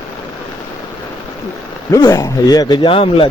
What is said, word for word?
એક જામ